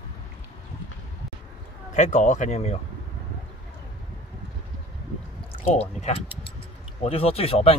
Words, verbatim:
开搞，看见没有？哦，你看，我就说最少半。